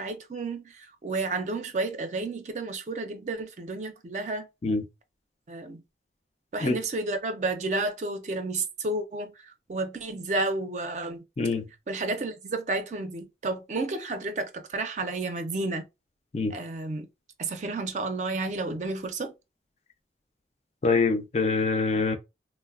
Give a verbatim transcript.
بتاعتهم، وعندهم شوية أغاني كده مشهورة جدا في الدنيا كلها. مم. آم، الواحد مم. نفسه يجرب جيلاتو، تيراميسو، وبيتزا و... مم. والحاجات اللذيذة بتاعتهم دي. طب ممكن حضرتك تقترح عليا مدينة مم. آم، أسافرها إن شاء الله، يعني لو قدامي فرصة؟ طيب، آه